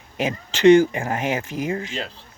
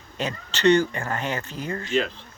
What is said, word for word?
in two and a half years? Yes.